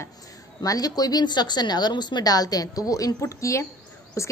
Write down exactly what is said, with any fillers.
मान लीजिए कोई भी इंस्ट्रक्शन है, अगर हम उसमें डालते हैं तो वो इनपुट की है,